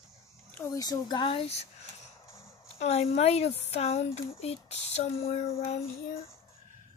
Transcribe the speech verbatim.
Okay, so guys, I might have found it somewhere around here.